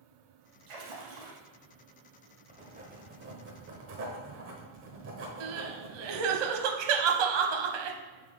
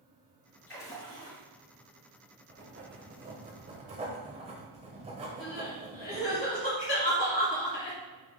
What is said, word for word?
(no speech)